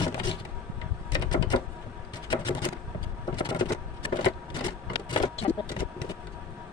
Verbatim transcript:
(no speech)